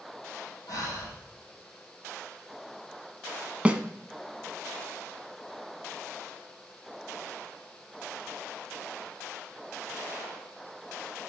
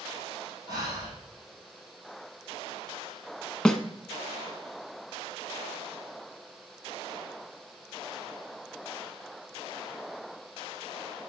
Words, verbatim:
(no speech)